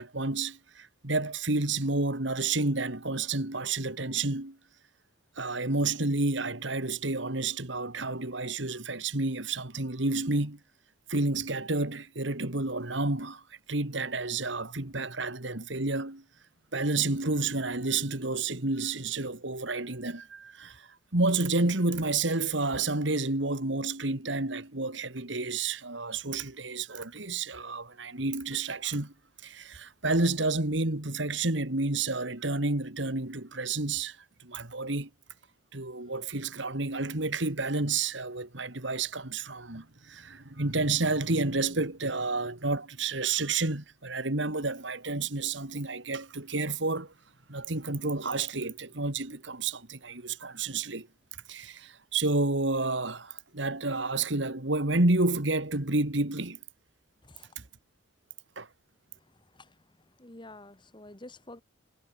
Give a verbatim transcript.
at once. Depth feels more nourishing than constant partial attention. Uh, emotionally, I try to stay honest about how device use affects me. If something leaves me feeling scattered, irritable, or numb, I treat that as uh, feedback rather than failure. Balance improves when I listen to those signals instead of overriding them. I'm also gentle with myself. Uh, some days involve more screen time, like work heavy days, uh, social days, or days uh, when I need distraction. Balance doesn't mean perfection, it means uh, returning, returning to presence, to my body, to what feels grounding. Ultimately, balance uh, with my device comes from intentionality and respect, uh, not restriction. When I remember that my attention is something I get to care for, nothing controlled harshly, technology becomes something I use consciously. So, uh, that uh, ask you like, wh- when do you forget to breathe deeply? Yeah, so I just forgot.